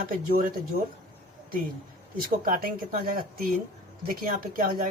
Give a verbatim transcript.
यहाँ पे जोड़ है तो जोड़ तीन, इसको काटेंगे कितना हो जाएगा तीन। देखिए यहाँ पे क्या हो जाएगा